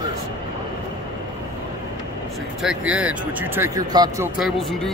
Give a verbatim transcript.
This. So you take the edge. Would you take your cocktail tables and do